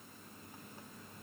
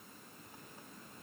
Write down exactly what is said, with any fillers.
(no speech)